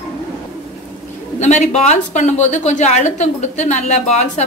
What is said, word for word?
இந்த மாதிரி பால்ஸ் பண்ணும்போது கொஞ்சம் அழுத்தம் கொடுத்து நல்லா பால்ஸா